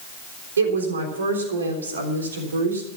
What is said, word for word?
It was my first glimpse of Mister Bruce